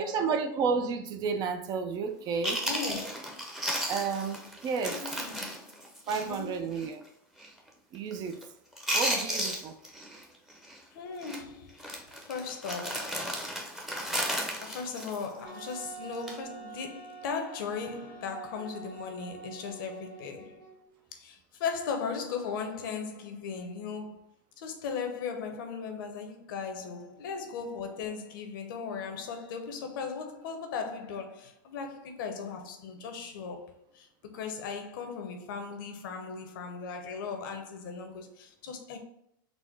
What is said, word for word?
If somebody calls you today and tells you, okay, um, here's five hundred million, use it. What would you use it for? Hmm. First off, first of all, I'm just no. First, the, that joy that comes with the money is just everything. First off, I'll just go for one Thanksgiving. You know, just tell every of my family members that you guys, oh, let's go for Thanksgiving. Don't worry, I'm so they'll be surprised. What, what, what have you done? I'm like, you guys don't have to know, just show up. Because I come from a family, family, family, like a lot of aunties and uncles. Just